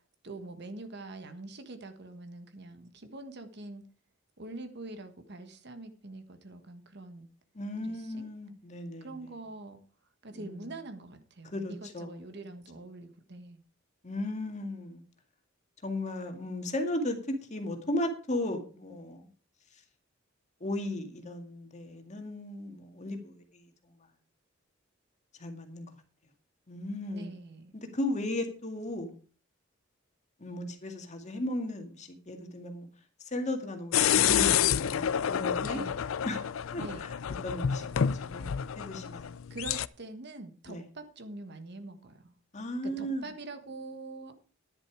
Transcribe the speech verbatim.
또 뭐 메뉴가 양식이다 그러면은 그냥 기본적인 올리브유라고 발사믹 비니거 들어간 그런 드레싱? 음, 네네네. 그런 거가 제일 음, 무난한 것 같아요. 이것저것 그렇죠. 요리랑도 그렇죠. 어울리고. 네. 음, 정말, 음, 샐러드 특히 뭐 토마토, 뭐, 오이 이런 데는 뭐 올리브오일이 정말 잘 맞는 것 같아요. 음, 네. 근데 그 외에 또, 음, 뭐 집에서 자주 해 먹는 음식, 예를 들면 뭐 샐러드가 너무 질리는 그러면은 네. 어떤 음식을 좀 해 드시나요? 그럴 때는 네. 덮밥 종류 많이 해 먹어요. 그러니까 아, 덮밥이라고